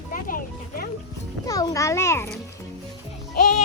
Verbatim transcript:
Tá vendo? Tá vendo? Então, galera,